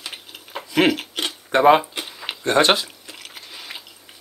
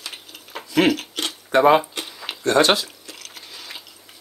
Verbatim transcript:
Hm, clever. Gehört das?